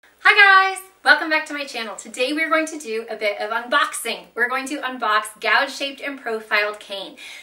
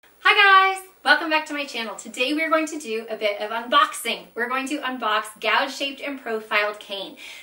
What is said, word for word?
Hi guys! Welcome back to my channel. Today we're going to do a bit of unboxing. We're going to unbox Gouge Shaped and Profiled Cane.